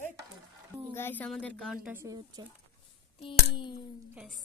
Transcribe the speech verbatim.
Guys আমাদের কাউন্টটা শেষ হচ্ছে তিন।